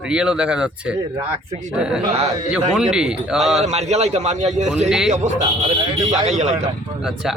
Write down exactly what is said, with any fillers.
রিয়েলও দেখা যাচ্ছে এই যে হুন্ডি হুন্ডি আচ্ছা